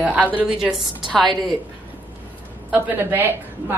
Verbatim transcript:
I literally just tied it up in the back. My